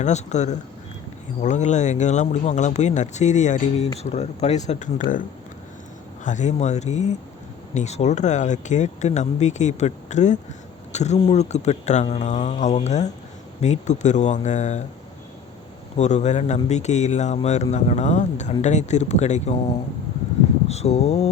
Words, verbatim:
என்ன சொல்கிறாரு, உலகில் எங்கெல்லாம் முடியுமோ அங்கெல்லாம் போய் நற்செய்தி அறிவின்னு சொல்கிறாரு, பறைசாற்றுன்றாரு. அதே மாதிரி நீ சொல்கிற அதை கேட்டு நம்பிக்கை பெற்று திருமுழுக்கு பெற்றாங்கன்னா அவங்க மீட்பு பெறுவாங்க. ஒரு வேளை நம்பிக்கை இல்லாமல் இருந்தாங்கன்னா தண்டனை தீர்ப்பு கிடைக்கும். ஸோ